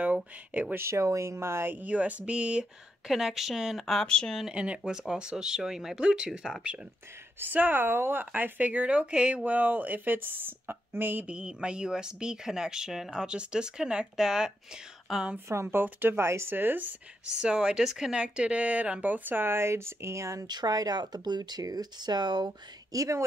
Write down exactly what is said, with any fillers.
So it was showing my U S B connection option, and it was also showing my Bluetooth option. So I figured, okay, well, if it's maybe my U S B connection, I'll just disconnect that um, from both devices. So I disconnected it on both sides and tried out the Bluetooth. So even with